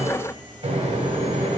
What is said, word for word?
(no speech)